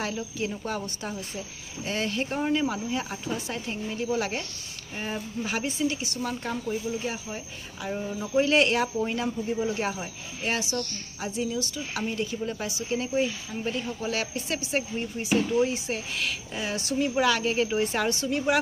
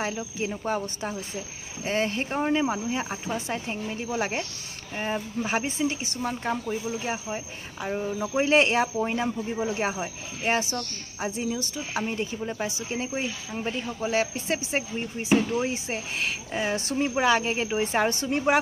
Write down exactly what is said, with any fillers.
চাই লওক কেনেকুৱা অৱস্থা হৈছে সেইকাৰণে মানুহে আঁঠুৱা চাই ঠেং মেলিব লাগে ভাবি চিন্তি কিছুমান কাম কৰিবলগীয়া হয় আৰু নকৰিলে এয়া পৰিণাম ভুগিবলগীয়া হয় এয়া চক আজি নিউজটোত আমি দেখিবলৈ পাইছোঁ কেনেকৈ সাংবাদিকসকলে পিছে পিছে ঘূৰি ফুৰিছে দৌৰিছে চুমি বৰা আগেগে দৌৰিছে আৰু চুমি বৰা